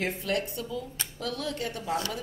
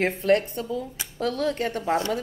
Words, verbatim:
You're flexible, but look at the bottom of the